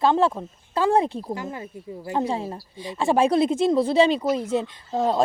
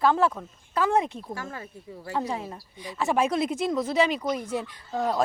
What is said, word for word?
কামলা খন কামলারে কি করব কামলারে কি করব ভাই আমি জানি না আচ্ছা ভাই কইলে কি চিনবো যদি আমি কই যে